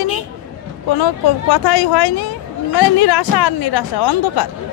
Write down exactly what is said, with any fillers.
কোনো কথাই হয়নি, মানে নিরাশা আর নিরাশা, অন্ধকার।